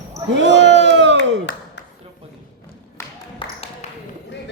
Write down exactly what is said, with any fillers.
굿!